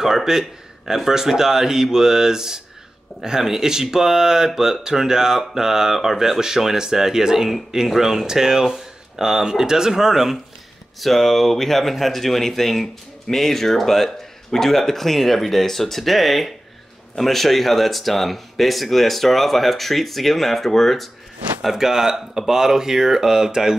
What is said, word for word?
carpet. At first we thought he was having an itchy butt, but turned out uh, our vet was showing us that he has an in ingrown tail. Um, it doesn't hurt him, so we haven't had to do anything major, but we do have to clean it every day. So today, I'm going to show you how that's done. Basically, I start off, I have treats to give him afterwards. I've got a bottle here of dilute